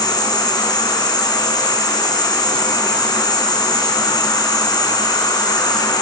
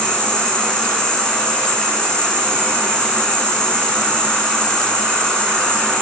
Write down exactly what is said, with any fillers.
(no speech)